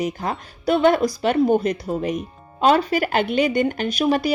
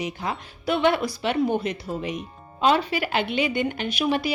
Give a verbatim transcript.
देखा तो वह उस पर मोहित हो गई। और फिर अगले दिन अंशुमति